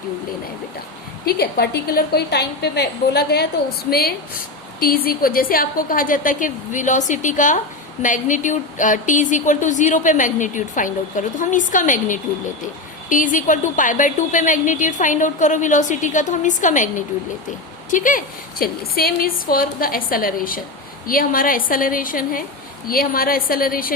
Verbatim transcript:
Amplitude लेना है बेटा, ठीक है। पर्टिकुलर कोई टाइम पे बोला गया तो उसमें टी इज इक्वल, जैसे आपको कहा जाता है कि वेलोसिटी का magnitude T is equal to zero पे मैग्नीट्यूड फाइंड आउट करो, तो हम इसका मैग्नीट्यूड लेते हैं। T is equal to pi by two पे मैग्नीट्यूड फाइंड आउट करो वेलोसिटी का, तो हम इसका मैग्नीट्यूड लेते हैं, ठीक है। चलिए, same is for the acceleration, ये हमारा एक्सेलरेशन है, ये हमारा एक्सेलरेशन